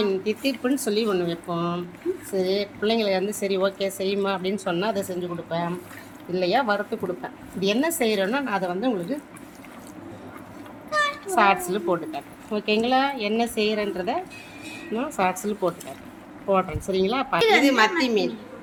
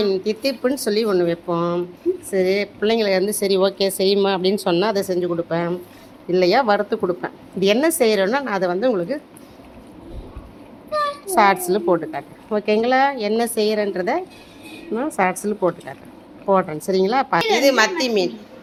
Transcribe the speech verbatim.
தித்திப்புன்னு சொல்லி ஒன்று வைப்போம். சரி பிள்ளைங்களை வந்து சரி ஓகே செய்யுமா அப்படின்னு சொன்னால் அதை செஞ்சு கொடுப்பேன், இல்லையா வறுத்து கொடுப்பேன். இது என்ன செய்கிறோன்னா நான் அதை வந்து உங்களுக்கு ஷார்ட்ஸில் போட்டு காட்டுறேன். ஓகேங்களா, என்ன செய்கிறேன்றதை நான் ஷார்ட்ஸில் போட்டு காட்டுறேன் போடுறேன் சரிங்களா. இது மத்தி மீன்,